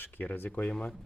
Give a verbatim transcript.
Шкіра, з якої ми